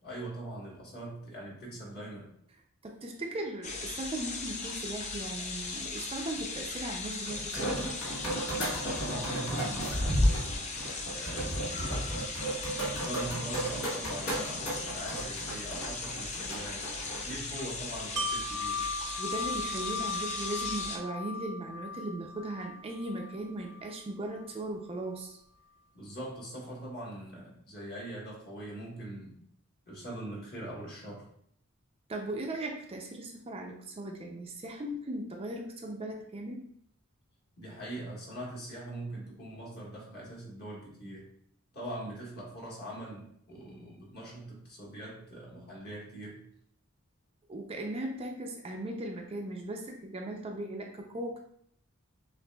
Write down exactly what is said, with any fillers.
ايوه طبعا الاثار يعني بتكسب دايما. طب تفتكر السبب ممكن يكون سلاح يعني يستخدم في التأثير على الناس دلوقتي ازاي؟ اثار الخاصه او خطر على الرعايه السياسيه او حتى في الاستغلال ليه قوه طبعا وتاثير كبير. وده اللي بيخلينا على فكرة لازم نبقى واعيين للمعلومات اللي بناخدها عن أي مكان، ما يبقاش مجرد صور وخلاص. بالظبط، السفر طبعا زي اي اداه قويه ممكن يستخدم للخير او للشر. طب وإيه رأيك في تأثير السفر على الاقتصاد؟ يعني السياحة ممكن تغير اقتصاد بلد كامل؟ دي حقيقة، صناعة السياحة ممكن تكون مصدر دخل أساسي لدول كتير. طبعا بتخلق فرص عمل وبتنشط اقتصاديات محلية كتير. وكأنها بتعكس أهمية المكان، مش بس كجمال طبيعي، لأ كقوة